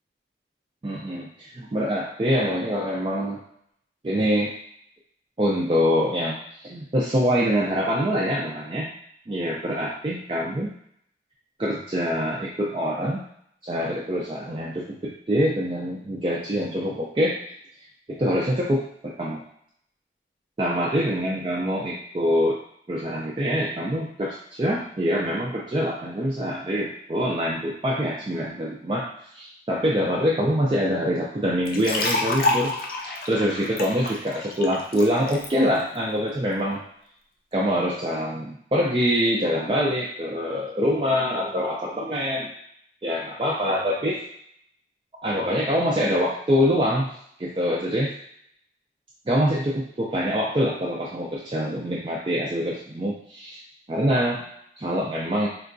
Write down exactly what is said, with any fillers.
Mhm. Berarti yang yang emang ini untuk yang sesuai dengan harapanmu lah ya anggapannya, ya berarti kamu kerja ikut orang, cari perusahaan yang cukup gede dengan gaji yang cukup oke, itu harusnya cukup buat kamu. Sama aja dengan kamu ikut perusahaan gitu ya, ya kamu kerja, ya memang kerja delapan jam sehari, full nine to five ya, sembilan ke lima, tapi dalam arti kamu masih ada hari Sabtu dan Minggu yang ini libur. Terus habis itu kamu juga setelah pulang, oke lah, anggap aja memang kamu harus jalan pergi, jalan balik ke rumah atau apartemen, ya nggak apa-apa, tapi anggapannya kamu masih ada waktu luang gitu. Jadi kamu masih cukup banyak waktu lah kalau pas mau kerja untuk menikmati hasil kerjamu. Karena kalau memang